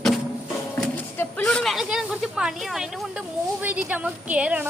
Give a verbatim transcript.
സ്റ്റെപ്പിലൂടെ മേലെ കയറാൻ കുറച്ച് പണിയാണ്. അതിനെ കൊണ്ട് മൂവ് ചെയ്തിട്ട് നമുക്ക് കയറണം.